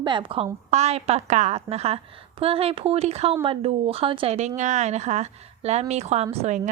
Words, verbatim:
แบบของป้ายประกาศนะคะเพื่อให้ผู้ที่เข้ามาดูเข้าใจได้ง่ายนะคะและมีความสวยงาม